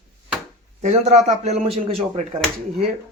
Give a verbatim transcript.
त्याच्यानंतर आता आपल्याला मशीन कशी ऑपरेट करायची हे